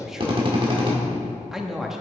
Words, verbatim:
For sure. I know I should